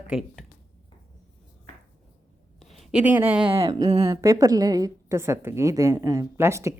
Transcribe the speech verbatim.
കെട്ട് ഇതിങ്ങനെ പേപ്പറിൽ ഇട്ട് സത്ത് ഇത് പ്ലാസ്റ്റിക്